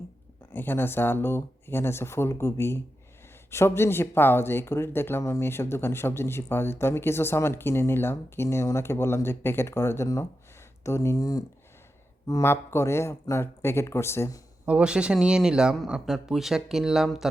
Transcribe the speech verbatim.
এখানে আছে আলু, এখানে আছে ফুলকপি, সব জিনিসই পাওয়া যায়। একুরেট দেখলাম আমি এসব দোকানে সব জিনিসই পাওয়া যায়। তো আমি কিছু সামান কিনে নিলাম, কিনে ওনাকে বললাম যে প্যাকেট করার জন্য। তো উনি মাপ করে আপনার প্যাকেট করছে। অবশেষে নিয়ে নিলাম, আপনার পুঁই শাক কিনলাম।